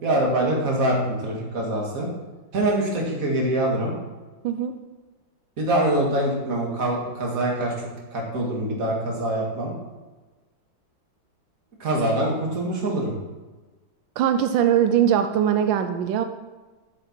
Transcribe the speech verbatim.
Bir arabayla kaza yaptım, trafik kazası. Hemen üç dakika geriye alırım. Hı hı. Bir daha yoldan gitmem. Kazaya karşı çok dikkatli olurum. Bir daha kaza yapmam. Kazadan kurtulmuş olurum. Kanki sen öyle deyince aklıma ne geldi biliyor musun?